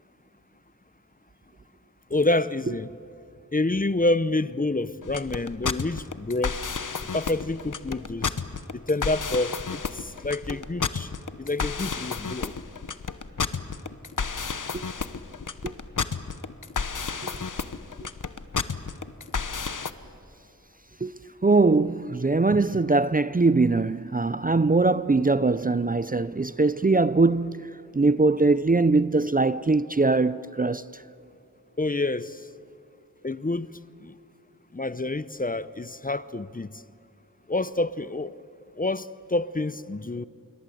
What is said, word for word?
Oh, that's easy. A really well made bowl of ramen, the rich broth, perfectly cooked noodles, the tender pork. It's like a huge it's like a huge in a bowl. Oh, ramen is definitely winner. Uh, I'm more a pizza person myself, especially a good Neapolitan with the slightly charred crust. Oh yes. A good margarita is hard to beat. What topping oh, what toppings do